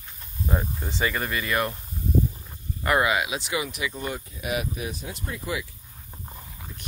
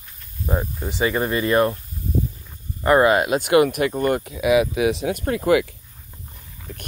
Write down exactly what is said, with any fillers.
but for the sake of the video. All right, let's go and take a look at this, and it's pretty quick.